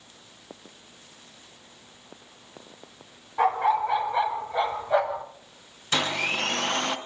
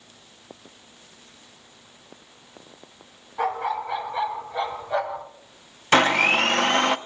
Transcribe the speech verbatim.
(no speech)